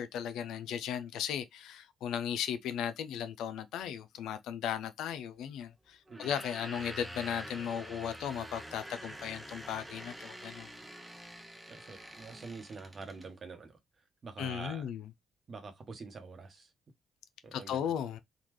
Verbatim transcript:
talaga nandiya-diyan kasi unang iisipin natin ilang taon na tayo, tumatanda na tayo, ganyan. Kumbaga kaya anong edad ba natin makukuha 'to, mapagtatagumpayan 'tong bagay na 'to, gano'n. Perfect. Nasa minsan nakakaramdam ka ng ano, baka Mm, baka kapusin sa oras, mga gano'n. totoo.